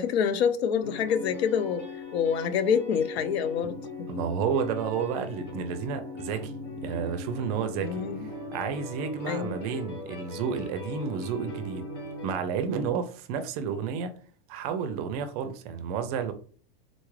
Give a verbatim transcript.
فكرة أنا شُفت برضه حاجة زي كده و وعجبتني الحقيقة برضه. ما هو ده بقى هو بقى اللي ابن اللذينة ذكي، يعني أنا باشوف إن هو ذكي، إمم. عايز يجمع ما أيوه. بين الذوق القديم والذوق الجديد، مع العلم إن هو في نفس الأغنية حوّل الأغنية خالص، يعني الموزع ال